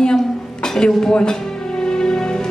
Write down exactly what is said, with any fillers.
любовь.